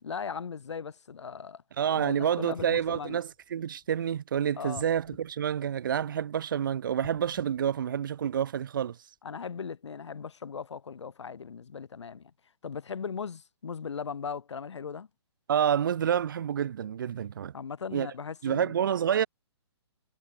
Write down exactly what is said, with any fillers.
لا يا عم ازاي بس ده؟ اه ده يعني الناس برضه كلها تلاقي بتموت في برضه المانجا. ناس كتير بتشتمني تقول لي انت اه ازاي ما بتاكلش مانجا؟ يا جدعان بحب اشرب مانجا وبحب اشرب الجوافه، ما بحبش اكل الجوافه دي خالص. انا احب الاثنين، احب اشرب جوافه واكل جوافه عادي، بالنسبه لي تمام يعني. طب بتحب الموز؟ موز باللبن بقى والكلام الحلو ده؟ اه الموز باللبن بحبه جدا جدا كمان. عامه يعني مش بحسه. بحبه وانا صغير.